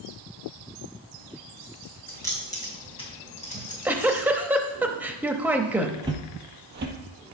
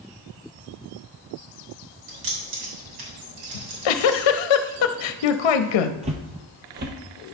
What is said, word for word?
You're quite good.